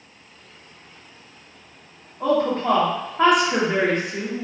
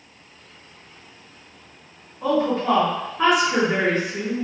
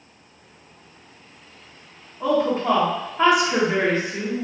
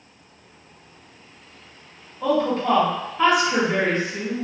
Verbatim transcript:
Oh, papa, ask her very soon.